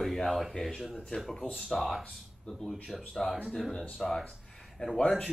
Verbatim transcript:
allocation, the typical stocks, the blue chip stocks, mm-hmm. dividend stocks. And why don't you